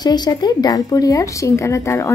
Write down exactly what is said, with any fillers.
সেই সাথে ডালপুরি আর সিঙ্গারা তার